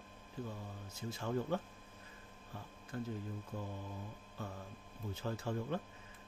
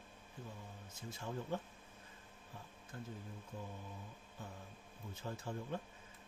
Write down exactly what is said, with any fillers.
呢個小炒肉啦，嚇、啊，跟住要個誒、呃、梅菜扣肉啦，